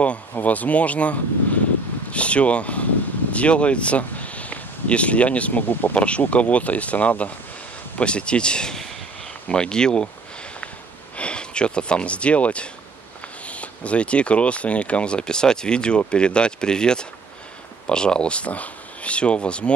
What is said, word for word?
Возможно, все делается. Если я не смогу, попрошу кого-то, если надо, посетить могилу, что-то там сделать, зайти к родственникам, записать видео, передать привет. Пожалуйста, все возможно.